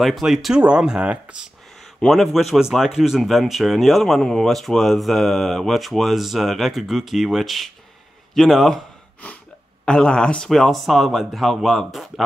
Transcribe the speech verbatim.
I played two ROM hacks, one of which was Lakiru's Adventure, and the other one which was uh, which was uh, Rekuguki, which, you know, alas, we all saw what how well.